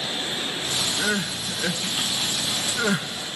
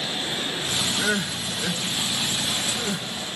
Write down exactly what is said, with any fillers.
(no speech)